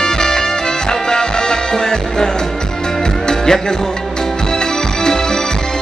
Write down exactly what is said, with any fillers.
saltaba la cuerda, ya quedó